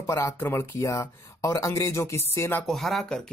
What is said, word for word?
पर आक्रमण किया और अंग्रेजों की सेना को हरा करके